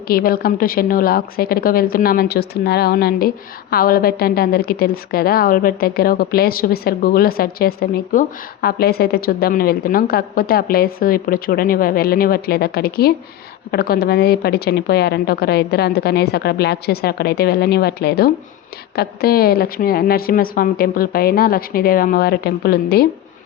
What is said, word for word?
Okay, welcome to Shannu vlogs. ఎక్కడికో వెళ్తున్నామని చూస్తున్నారు. అవునండి, ఆవులబెట్ట అంటే అందరికీ తెలుసు కదా. ఆవులబెట్ట దగ్గర ఒక ప్లేస్ చూపిస్తారు, గూగుల్లో సెర్చ్ చేస్తే మీకు. ఆ ప్లేస్ అయితే చూద్దామని వెళ్తున్నాం. కాకపోతే ఆ ప్లేస్ ఇప్పుడు చూడని వెళ్ళనివ్వట్లేదు అక్కడికి. అక్కడ కొంతమంది పడి చనిపోయారంట, ఒకరు ఇద్దరు, అందుకనేసి అక్కడ బ్లాక్ చేశారు, అక్కడైతే వెళ్ళనివ్వట్లేదు. కాకపోతే లక్ష్మీ నరసింహస్వామి టెంపుల్ పైన లక్ష్మీదేవి అమ్మవారి టెంపుల్ ఉంది.